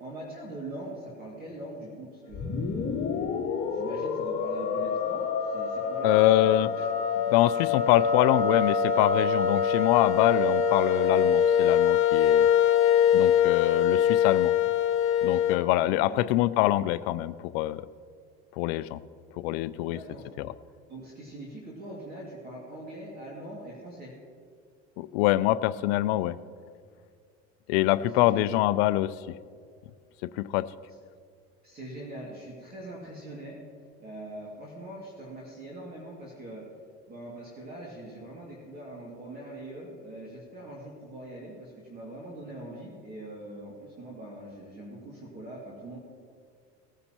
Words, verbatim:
En matière de langue, ça parle quelle langue du coup? Parce que j'imagine ça doit parler un peu les trois. C'est c'est quoi les trois Heu, langues? bah, en Suisse, on parle trois langues, ouais, mais c'est par région. Donc chez moi, à Bâle, on parle l'allemand. C'est l'allemand qui est donc heu, le suisse allemand. Donc heu, voilà, les après tout le monde parle anglais quand même pour, heu, pour les gens, pour les touristes et D'accord. cetera. Donc ce qui signifie que toi, au final, tu parles anglais, allemand et français? O ouais, moi personnellement, ouais. Et la OK, plupart des gens à génial. Bâle aussi. C'est plus pratique. C'est génial, je suis très impressionné. Heu, franchement, je te remercie énormément parce que, ben, parce que là, j'ai j'ai vraiment découvert un endroit merveilleux. Heu, j'espère un jour pouvoir y aller parce que tu m'as vraiment donné envie et heu, en plus, moi, ben, j'ai j'aime beaucoup le chocolat, enfin tout le monde